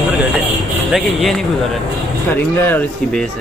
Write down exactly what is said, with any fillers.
लेकिन ये नहीं गुजर है। इसका रिंग है और इसकी बेस है।